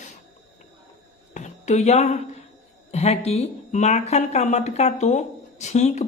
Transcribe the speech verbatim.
तो यह है कि माखन का मटका तो छींक